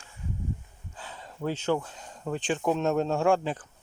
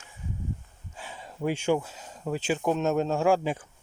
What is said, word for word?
Вийшов вечірком на виноградник.